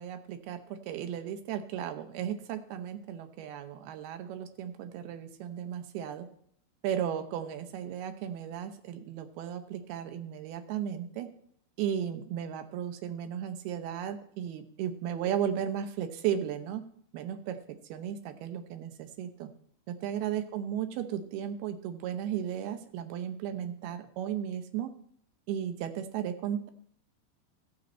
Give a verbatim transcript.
Voy a aplicar porque y le diste al clavo, es exactamente lo que hago. Alargo los tiempos de revisión demasiado, pero con esa idea que me das, el- lo puedo aplicar inmediatamente y me va a producir menos ansiedad y, y me voy a volver más flexible, ¿no? Menos perfeccionista, que es lo que necesito. Yo te agradezco mucho tu tiempo y tus buenas ideas. Las voy a implementar hoy mismo y ya te estaré contando.